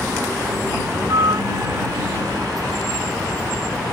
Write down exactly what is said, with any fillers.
(no speech)